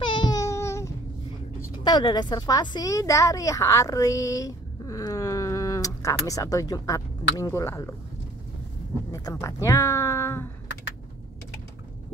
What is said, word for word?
Kita udah reservasi dari hari hmm, Kamis atau Jumat minggu lalu. Ini tempatnya.